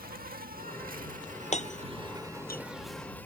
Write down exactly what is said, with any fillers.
(no speech)